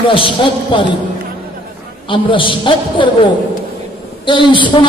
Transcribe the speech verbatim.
আমরা সব পারি, আমরা সব করব। এই